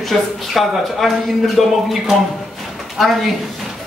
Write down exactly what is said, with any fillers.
przeszkadzać ani innym domownikom, ani